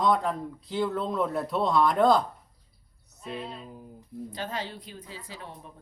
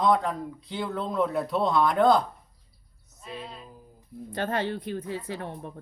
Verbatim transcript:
ฮอดอันคิวลงรถแล้วโทรหาเด้อเซโนเจ้าท่าอยู่คิวเซโนบ่